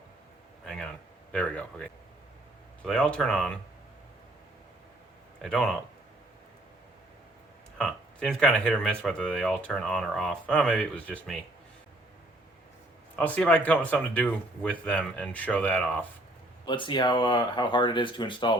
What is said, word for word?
Hang on. There we go. Okay. So they all turn on. They don't all. Huh. Seems kind of hit or miss whether they all turn on or off. Oh, maybe it was just me. I'll see if I can come up with something to do with them and show that off. Let's see how uh, how hard it is to install.